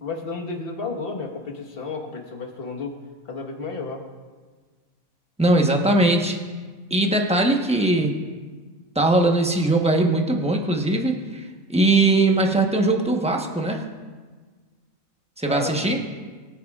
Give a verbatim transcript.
vai se dando devido valor, né? A competição, a competição vai se tornando cada vez maior. Não, exatamente. E detalhe que tá rolando esse jogo aí muito bom, inclusive. E mas já tem um jogo do Vasco, né? Você vai assistir?